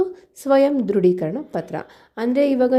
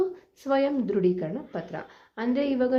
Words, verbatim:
ಸ್ವಯಂ ದೃಢೀಕರಣ ಪತ್ರ. ಅಂದರೆ ಇವಾಗ